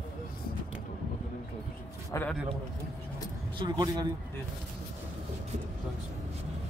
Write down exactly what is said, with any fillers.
Ada ada lah mana. So recording ada. Yeah. Thanks.